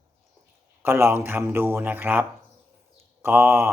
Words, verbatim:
ก็ลองทำดูนะครับก็